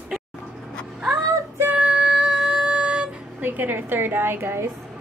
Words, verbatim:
All done! Look at her third eye, guys.